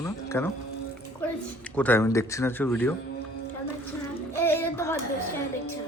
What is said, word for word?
না কেন? কোথায় আমি দেখছি না তো ভিডিও?